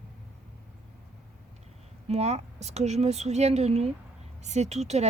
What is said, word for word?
Moi, ce que je me souviens de nous, c'est toute la